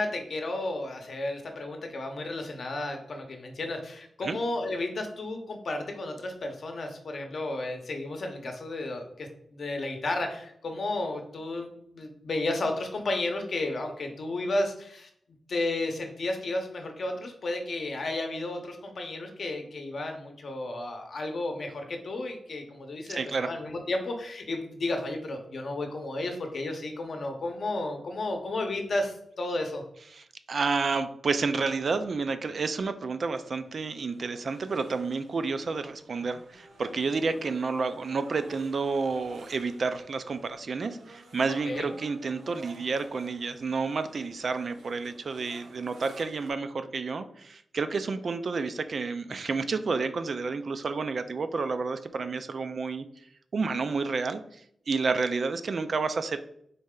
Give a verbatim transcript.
Te quiero hacer esta pregunta que va muy relacionada con lo que mencionas. Ujú. ¿Cómo evitas tú compararte con otras personas? Por ejemplo, eh, seguimos en el caso de lo que es de la guitarra. ¿Cómo tú veías a otros compañeros que, aunque tú ibas te sentías que ibas mejor que otros, puede que haya habido otros compañeros que que iban mucho a algo mejor que tú y que, como tú dices, Sí, empezaron claro. al mismo tiempo y digas: "Oye, pero yo no voy como ellos, porque ellos sí, cómo no?". ¿Cómo cómo cómo evitas todo eso? Ah, pues, en realidad, mira, que es una pregunta bastante interesante, pero también curiosa de responder, porque yo diría que no lo hago, no pretendo evitar las comparaciones, más bien creo Okey. que intento lidiar con ellas, no martirizarme por el hecho de de notar que alguien va mejor que yo. Creo que es un punto de vista que que muchos podrían considerar incluso algo negativo, pero la verdad es que para mí es algo muy humano, muy real, y la realidad es que nunca vas a ser